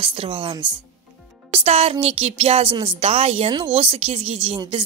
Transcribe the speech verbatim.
Астырып аламыз. Достар, мінекей пиязымыз дайын. Осы кезге дейін біз